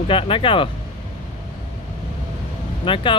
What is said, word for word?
Nggak nakal. Nakal